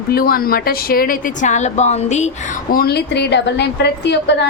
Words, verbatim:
Blue అనమాట. Shade అయితే చాలా బాగుంది. Only three double nine. ప్రతి ఒక్క